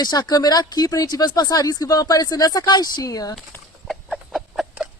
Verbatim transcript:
deixar a câmera aqui pra gente ver os passarinhos que vão aparecer nessa caixinha.